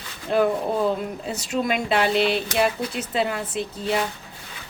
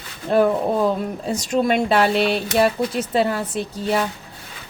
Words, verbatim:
instrument डाले या कुछ इस तरह से किया